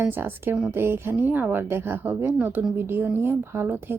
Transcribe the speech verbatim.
আজকের মতো এখানেই, আবার দেখা হবে নতুন ভিডিও নিয়ে। ভালো থেকো।